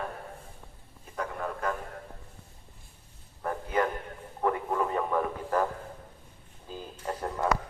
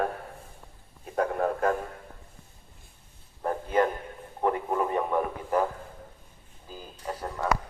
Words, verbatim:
kita kenalkan bagian kurikulum yang baru kita di S M A